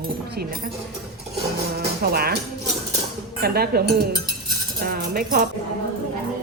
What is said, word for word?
หมูทุกชิ้นนะคะเพราะว่ากันได้เครื่องมือไม่ครบ